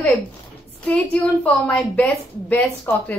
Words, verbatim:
Anyway, stay tuned for my best, best cocktail.